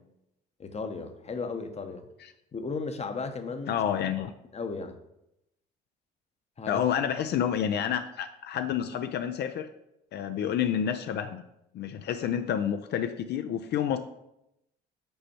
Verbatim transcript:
ايطاليا حلوه قوي ايطاليا. بيقولوا ان شعبها كمان اه شعب يعني قوي يعني. هو انا بحس ان هم يعني انا حد من اصحابي كمان سافر، آه، بيقول لي ان الناس شبهنا، مش هتحس ان انت مختلف كتير، وفيهم